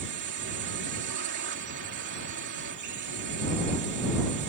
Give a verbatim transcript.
(no speech)